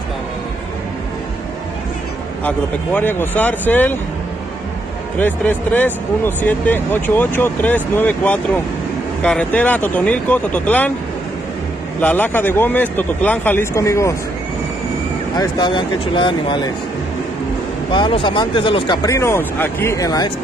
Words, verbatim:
Agropecuaria Gozar, cel tres tres tres, uno siete ocho ocho, tres nueve cuatro. Carretera Totonilco, Tototlán, La Laja de Gómez, Tototlán, Jalisco, amigos. Ahí está, vean qué chulada de animales. Para los amantes de los caprinos, aquí en la expo.